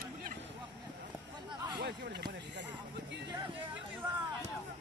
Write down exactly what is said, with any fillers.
我也喜欢你们那里干的。